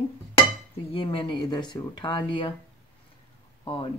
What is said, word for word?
तो ये मैंने इधर से उठा लिया और